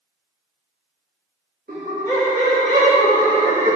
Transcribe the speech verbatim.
(no speech)